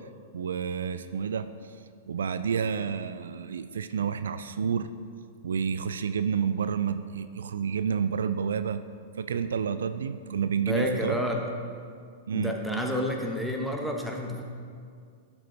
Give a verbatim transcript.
واسمه ايه ده، وبعديها يقفشنا واحنا على السور، ويخش يجيبنا من بره المد... يخرج يجيبنا من بره البوابه. فاكر انت اللقطات دي؟ كنا بنجيب فاكر اه ده, ده انا عايز اقول لك ان ايه، مره مش عارف انت